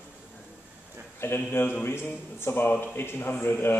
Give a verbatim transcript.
I don't know the reason. It's about eighteen hundred. Uh,